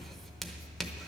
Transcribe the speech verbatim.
(no speech)